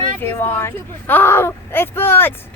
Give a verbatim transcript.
If you want. Oh, it's birds.